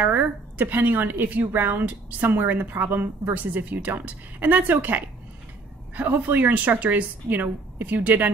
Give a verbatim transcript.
error depending on if you round somewhere in the problem versus if you don't. And that's okay. Hopefully your instructor is, you know, if you did end